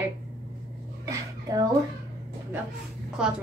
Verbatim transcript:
Go. Go. Cloth